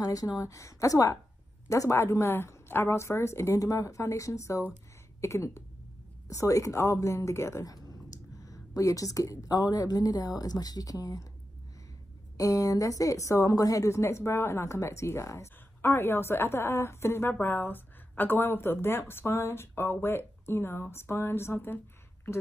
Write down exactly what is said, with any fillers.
foundation on. That's why that's why I do my eyebrows first and then do my foundation, so it can so it can all blend together. But yeah, just get all that blended out as much as you can. And that's it. So I'm going to head and do this next brow and I'll come back to you guys. All right, y'all. So after I finish my brows, I go in with a damp sponge or wet, you know, sponge or something.